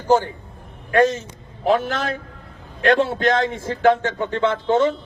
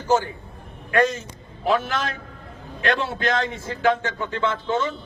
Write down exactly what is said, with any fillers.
করে এই অন্যায় এবং বেআইনি সিদ্ধান্তের প্রতিবাদ করুন।